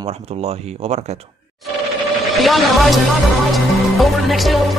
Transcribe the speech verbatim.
warahmatullahi wabarakatuh.